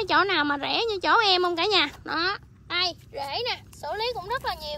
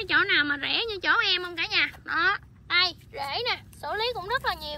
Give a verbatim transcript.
Chỗ nào mà rẻ như chỗ em không cả nhà. Đó, đây rễ nè, xử lý cũng rất là nhiều